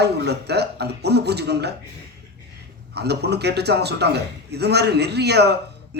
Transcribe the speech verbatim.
உள்ளத்தை அந்த பொண்ணு புரிஞ்சுக்கணும்ல. அந்த பொண்ணு கேட்டுச்சு, அவங்க சொல்லிட்டாங்க. இது மாதிரி நிறைய